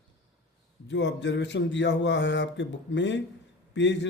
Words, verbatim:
जो ऑब्जर्वेशन दिया हुआ है आपके बुक में पेज